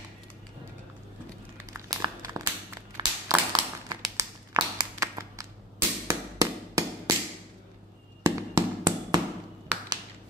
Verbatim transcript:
(no speech)